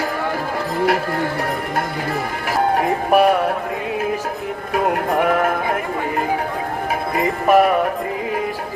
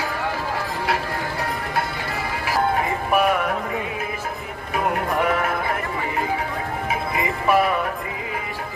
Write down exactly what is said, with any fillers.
कृपा दृष्टि तुम्हारी, कृपा दृष्टि